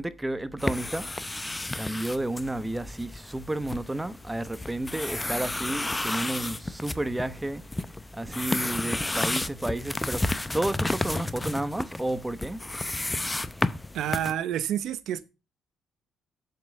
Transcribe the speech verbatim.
El protagonista cambió de una vida así súper monótona a de repente estar así teniendo un súper viaje así de países, países, pero todo esto fue por una foto nada más, ¿o por qué? Ah, la esencia es que es